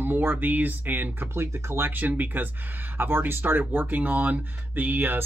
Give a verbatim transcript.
more of these and complete the collection, because I've already started working on the uh,